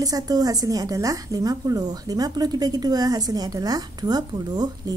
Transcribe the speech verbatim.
satu hasilnya adalah lima puluh. lima puluh dibagi dua hasilnya adalah dua puluh lima.